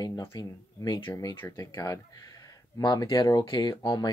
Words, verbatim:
Nothing major, major, thank God. Mom and Dad are okay. All my